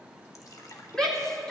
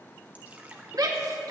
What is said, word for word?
Let's